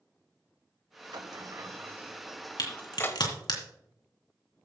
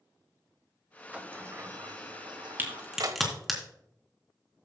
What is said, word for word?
(no speech)